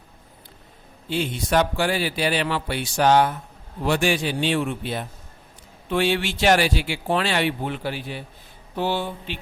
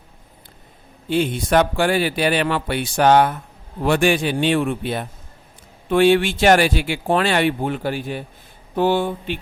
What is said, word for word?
એ હિસાબ કરે છે ત્યારે એમાં પૈસા વધે છે નેવું રૂપિયા. તો એ વિચારે છે કે કોણે આવી ભૂલ કરી છે. તો